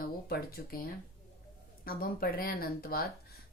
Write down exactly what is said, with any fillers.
वो पढ़ चुके हैं। अब हम पढ़ रहे हैं अनंतवाद।